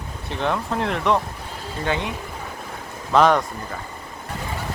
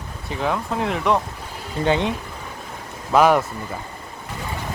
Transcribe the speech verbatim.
지금 손님들도 굉장히 많아졌습니다.